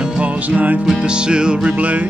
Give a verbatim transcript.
Paul's knife with the silvery blade.